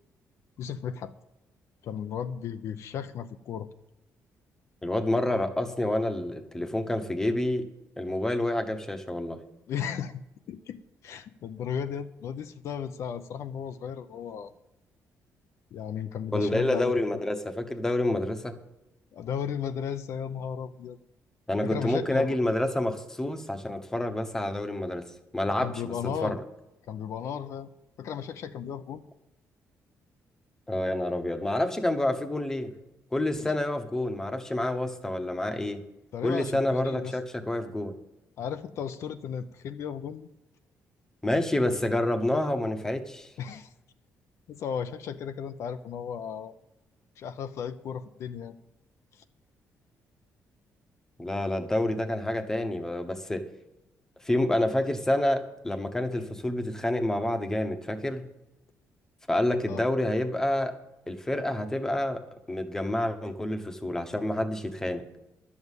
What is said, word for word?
يوسف مدحت كان الواد بي- بيفشخنا في الكورة. الواد مرة رقصني وأنا التليفون كان في جيبي، الموبايل وقع جاب شاشة والله. الدرجة دي الواد يوسف ده بس الصراحة من هو صغير هو يعني كان كنا ليلة مدشمل دوري أوي. المدرسة، فاكر دوري المدرسة؟ دوري المدرسة يا نهار أبيض. أنا فاكر كنت أبو ممكن شا... أجي أبو... المدرسة مخصوص عشان أتفرج بس على دوري المدرسة، ما كان ألعبش بيبقى بس أتفرج. نار، كان بيبقى نار فاهم. فاكر أبو شكشك كان بيقف جول. اه يا نهار أبيض، ما أعرفش كان بيقع في جون ليه؟ كل سنة يقف جون، ما أعرفش معاه واسطة ولا معاه إيه. تقريبا كل عشان سنة تخين برضك بس. شكشك واقف جون. عارف أنت أسطورة إن التخين بيقف جول. ماشي، بس جربناها وما نفعتش. بس هو شكشك كده كده أنت عارف إن هو مش أحرف لعيب كورة في الدنيا يعني. لا لا، الدوري ده كان حاجة تاني ب- بس. في أنا فاكر سنة لما كانت الفصول بتتخانق مع بعض جامد، فاكر؟ فقال لك الدوري آه. هيبقى الفرقة هتبقى متجمعة من كل الفصول عشان ما حدش يتخانق.